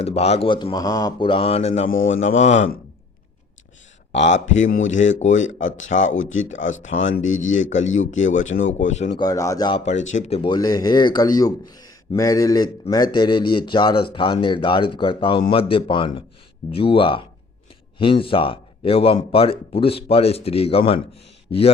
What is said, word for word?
भागवत महापुराण नमो नमः। आप ही मुझे कोई अच्छा उचित स्थान दीजिए। कलयुग के वचनों को सुनकर राजा परीक्षित बोले, हे कलयुग, मेरे लिए मैं तेरे लिए चार स्थान निर्धारित करता हूँ। मद्यपान, जुआ, हिंसा एवं पर पुरुष पर स्त्री गमन। यह